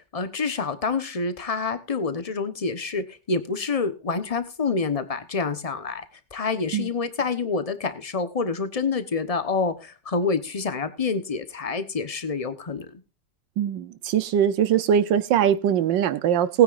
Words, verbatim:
呃，至少当时他对我的这种解释也不是完全负面的吧，这样想来，他也是因嗯。为在意我的感受，或者说真的觉得，哦，很委屈，想要辩解才解释的有可能。嗯，其实就是所以说下一步你们两个要做